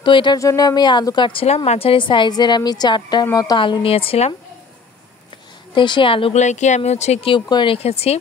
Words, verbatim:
তো এটার জন্য আমি আলু কাটছিলাম। মাঝারি সাইজের আমি চারটার মতো আলু নিয়েছিলাম। তো সেই আলুগুলোকে আমি হচ্ছে কিউব করে রেখেছি।